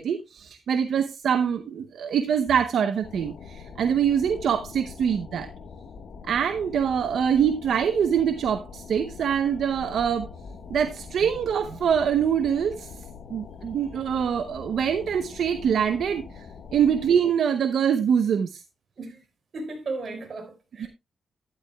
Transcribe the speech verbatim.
but it was some, it was that sort of a thing, and they were using chopsticks to eat that. And uh, uh, he tried using the chopsticks, and uh, uh, that string of uh, noodles uh, went and straight landed in between uh, the girl's bosoms. Oh my god.